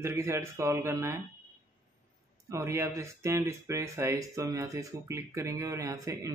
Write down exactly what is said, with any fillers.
इधर की side scroll करना है और ये आप देख सकते हैं डिस्प्ले साइज, तो हम यहाँ से इसको क्लिक करेंगे और यहाँ से